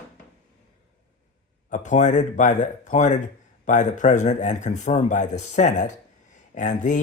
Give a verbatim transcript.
appointed by the appointed by the president and confirmed by the Senate, and these